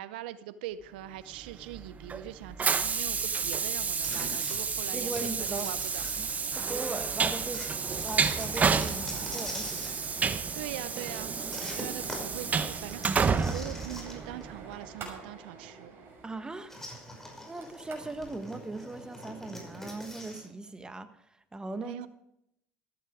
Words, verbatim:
还挖了几个贝壳，还嗤之以鼻。我就想，怎么没有个别的让我能挖到？结果后来连贝壳都挖不到。给我挖的贝壳，挖到贝壳不容易。对呀对呀，挖的不会，反正所有东西就当场挖了香茅，当场吃。啊？那不需要消消毒吗？比如说像撒撒盐啊，或者洗一洗啊，然后弄。